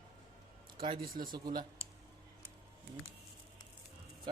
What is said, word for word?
काय दिसलं सकुला?